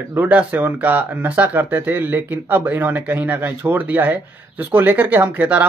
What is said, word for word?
डोडा seven का नशा करते थे, लेकिन अब इन्होंने कहीं ना कहीं छोड़ दिया है, जिसको लेकर के हम खेताराम